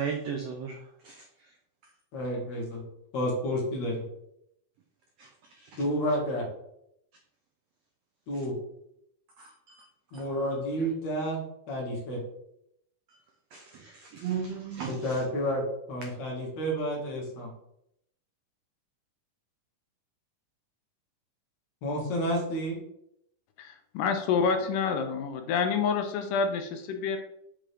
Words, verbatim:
Hai tesavvur. Hai tesavvur. Passport इधर. Two बात है. Two. مرادیر در خلیفه مترتب بر خلیفه بعد اسلام. محسن هستی؟ من صحبتی ندارم آقا. دنی ما رو سه ساعت نشسته بیاد